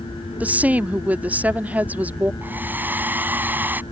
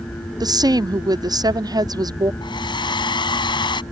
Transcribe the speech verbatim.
The same who with the seven heads was born